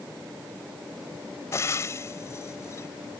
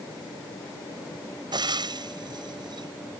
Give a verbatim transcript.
(no speech)